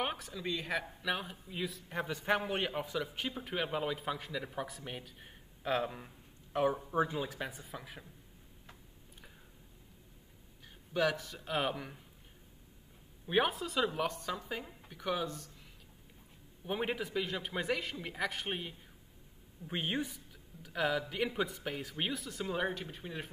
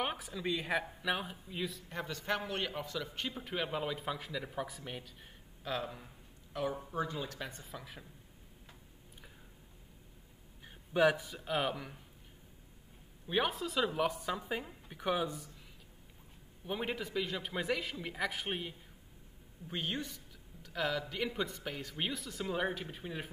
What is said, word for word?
box, and we ha now use have this family of sort of cheaper to evaluate function that approximate um, our original expansive function. But um, we also sort of lost something, because when we did this Bayesian optimization, we actually we used uh, the input space. We used the similarity between the different